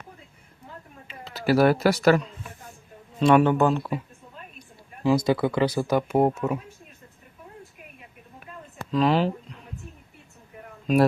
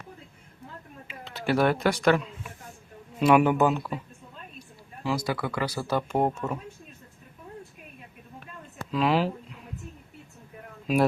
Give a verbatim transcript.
Кидаю тестер на одну банку. Ось така красота по опору. Ну, не